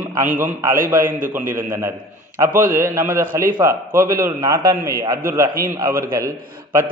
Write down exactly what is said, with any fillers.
அங்கும் அலைபாய்ந்து கொண்டிருந்தனர். அப்போது நமது ஹலீஃபா கோவிலூர் நாட்டாண்மை அப்துல் ரஹீம் அவர்கள் பத்து